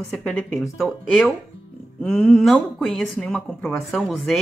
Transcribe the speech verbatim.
você perder pelos. Então, eu não conheço nenhuma comprovação, usei